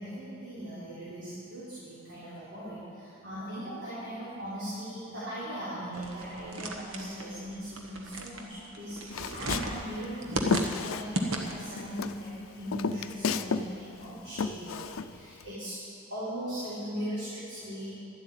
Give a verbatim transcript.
definitely uh, it really suits me kind of a point. Uh, the you know that kind of honesty, the idea, I mean that idea of honesty resonates with me so much because I'm willing to listen without needing a scientific emotional study to acknowledge the reality. It's almost like the mirror strips away